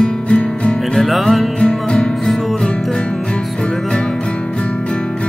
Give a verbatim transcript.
En el alma solo tengo soledad.